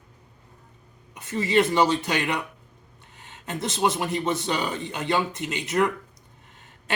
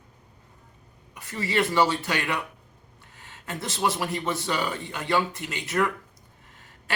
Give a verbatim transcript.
a few years in Oli Torah, and this was when he was uh, a young teenager.